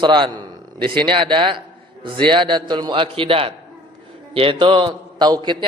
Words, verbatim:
Di sini ada ziyadatul muakkidat, yaitu taukidnya